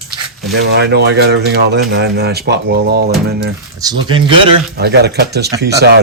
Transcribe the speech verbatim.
And then when I know I got everything all in, then I spot weld all them in there. It's looking gooder. I got to cut this piece out.